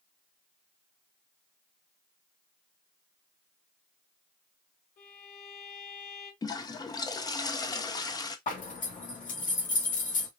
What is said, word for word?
(no speech)